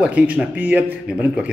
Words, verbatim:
Água quente na pia, lembrando que